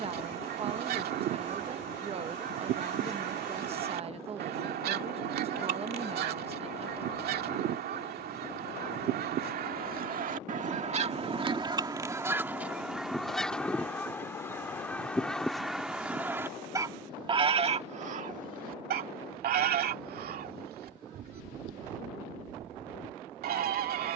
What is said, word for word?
Down, following the field road along the northwest side of the lake over towards Tuolumne Meadows and Upper